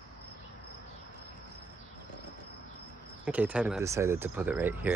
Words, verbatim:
Okay, time I decided to put it right here.